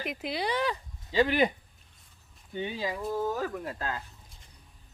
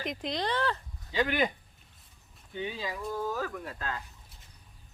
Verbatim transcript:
ถือเย็บไปดิถืออย่างโอ้ยเบิ่งตา